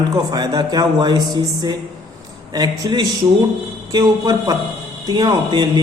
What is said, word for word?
को फायदा क्या हुआ इस चीज से? एक्चुअली शूट के ऊपर पत्तियां होती हैं,